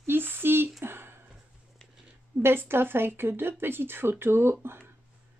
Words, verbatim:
Ici, best-of avec deux petites photos.